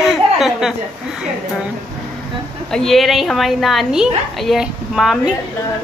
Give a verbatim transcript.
ये रही हमारी नानी, ये मामी।